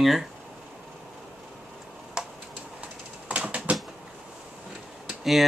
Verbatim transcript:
and